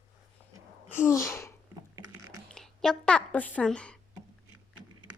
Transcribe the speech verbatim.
Çok tatlısın.